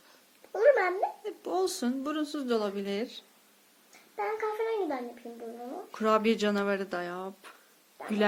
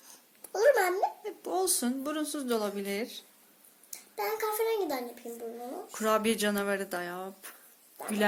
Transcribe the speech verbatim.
Olur mu anne? Hep olsun. Burunsuz da olabilir. Ben kahverengiden yapayım burnumu. Kurabiye canavarı da yap. Gülen